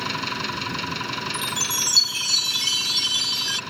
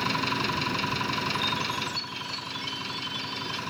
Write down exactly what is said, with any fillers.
(no speech)